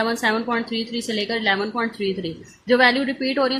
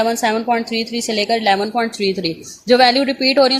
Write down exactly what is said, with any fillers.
seven point three three से लेकर eleven point three three जो वैल्यू रिपीट हो रही है